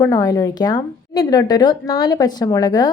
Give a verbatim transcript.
Spoon oil ഒഴിക്കാം. ഇനി ഇതിലോട്ടൊരു നാല് പച്ചമുളക്